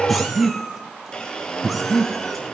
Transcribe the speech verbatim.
(no speech)